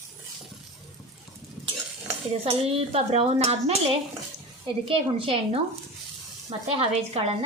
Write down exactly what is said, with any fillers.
ಇದು ಸ್ವಲ್ಪ ಬ್ರೌನ್ ಆದಮೇಲೆ ಇದಕ್ಕೆ ಹುಣಸೆ ಹಣ್ಣು ಮತ್ತು ಹವೇಜ್ ಕಾಳನ್ನು